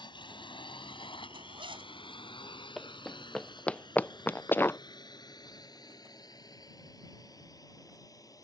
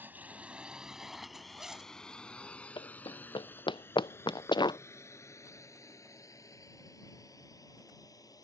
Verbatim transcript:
(no speech)